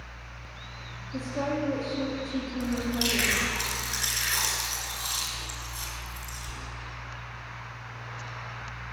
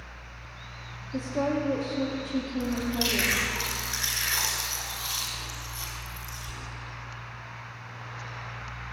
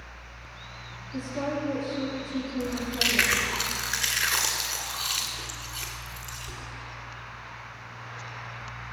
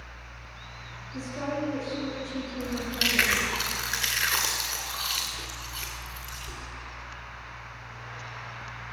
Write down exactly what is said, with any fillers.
The story which she told her mother.